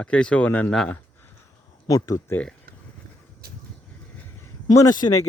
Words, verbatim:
ಕೇಶವನನ್ನು ಮುಟ್ಟುತ್ತೆ. ಮನುಷ್ಯನಿಗೆ